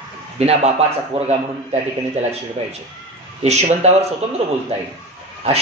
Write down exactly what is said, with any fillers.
बिना बापाचा पोरगा म्हणून त्या ठिकाणी त्याला चिडवायचे. यशवंतावर स्वतंत्र बोलता येईल